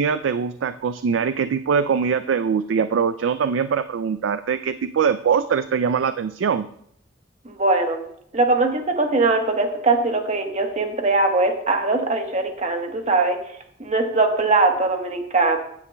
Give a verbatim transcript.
te gusta cocinar y qué tipo de comida te gusta? Y aprovechando también para preguntarte qué tipo de postres te llaman la atención. Bueno, lo que más yo sé cocinar, porque es casi lo que yo siempre hago, es arroz, habichuela y carne, tú sabes, nuestro plato dominicano.